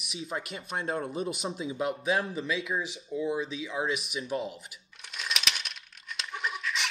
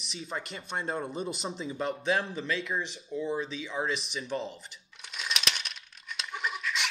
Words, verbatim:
see if I can't find out a little something about them, the makers, or the artists involved.